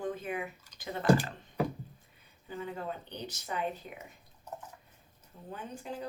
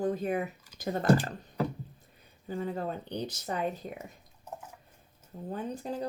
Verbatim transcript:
glue here to the bottom. And I'm going to go on each side here. One's going to go